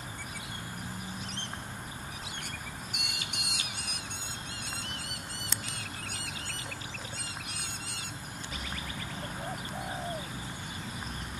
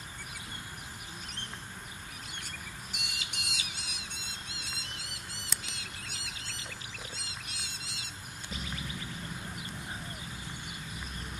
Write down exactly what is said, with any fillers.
(no speech)